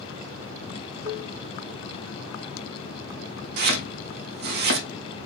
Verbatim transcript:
(no speech)